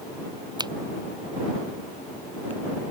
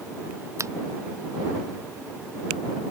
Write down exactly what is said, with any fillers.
(no speech)